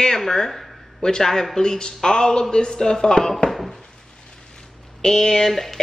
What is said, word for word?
hammer, which I have bleached all of this stuff off, and